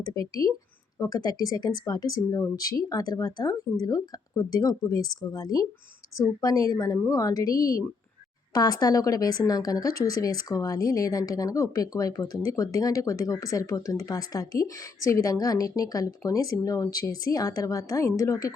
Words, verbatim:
పెట్టి ఒక thirty seconds పాటు సిమ్లో ఉంచి ఆ తర్వాత ఇందులో కొద్దిగా ఉప్పు వేసుకోవాలి. సో ఉప్పు అనేది మనము ఆల్రెడీ పాస్తాలో కూడా వేసున్నాం కనుక చూసి వేసుకోవాలి, లేదంటే కనుక ఉప్పు ఎక్కువైపోతుంది. కొద్దిగా అంటే కొద్దిగా ఉప్పు సరిపోతుంది పాస్తాకి. సో ఈ విధంగా అన్నిటినీ కలుపుకొని సిమ్లో ఉంచేసి ఆ తర్వాత ఇందులోకి